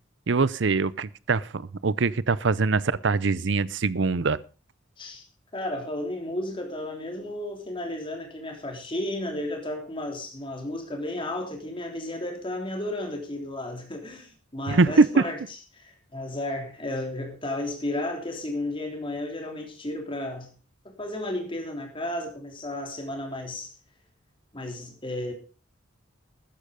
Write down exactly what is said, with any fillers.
E você, o que que tá, fa- o que que tá fazendo nessa tardezinha de segunda? Cara, falando em música, eu tava mesmo finalizando aqui minha faxina, daí eu já tava com umas, umas músicas bem altas aqui, minha vizinha deve estar me adorando aqui do lado, mas faz parte, azar. Eu já tava inspirado que a segundinha de manhã eu geralmente tiro para fazer uma limpeza na casa, começar a semana mais, mais